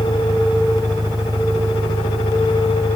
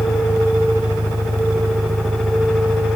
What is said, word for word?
(no speech)